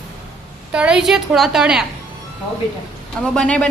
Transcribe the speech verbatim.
તળાઈ જે થોડા તળ્યા. હા બેટા. આમાં બનાવી